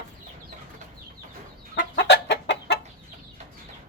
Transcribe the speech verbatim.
(no speech)